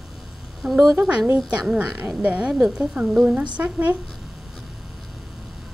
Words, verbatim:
Phần đuôi các bạn đi chậm lại để được cái phần đuôi nó sát nét.